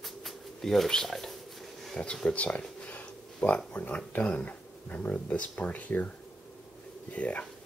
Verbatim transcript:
the other side. That's a good side. But we're not done. Remember this part here? Yeah,